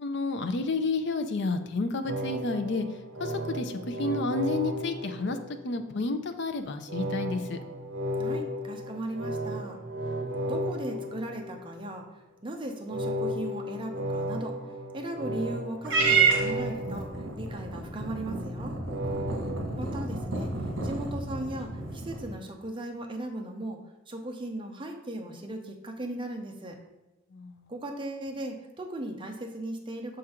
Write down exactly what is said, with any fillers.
そのアレルギー表示や添加物以外で家族で食品の安全について話す時のポイントがあれば知りたいです。はい、かしこまりました。どこで作られたかや、なぜその食品を選ぶかなど、選ぶ理由を家族で考えると理解が深まりますよ。またですね、地元産や季節の食材を選ぶのも食品の背景を知るきっかけになるんです。ご家庭で特に大切にしていること